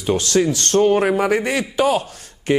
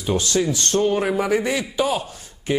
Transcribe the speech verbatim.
questo sensore maledetto che